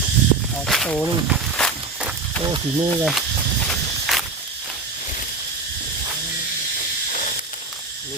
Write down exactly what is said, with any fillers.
เอาโตนี่โตฝีมือกัน